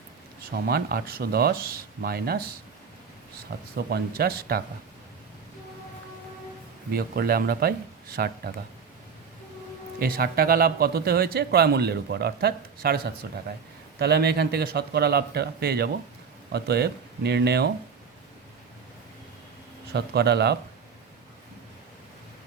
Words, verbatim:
সমান আটশো দশ মাইনাস সাতশো পঞ্চাশ টাকা, বিয়োগ করলে আমরা পাই ষাট টাকা। এই ষাট টাকা লাভ কততে হয়েছে? ক্রয় মূল্যের উপর, অর্থাৎ সাড়ে সাতশো টাকায়। তাহলে আমি এখান থেকে শতকরা লাভটা পেয়ে যাব। অতএব নির্ণেয় শতকরা লাভ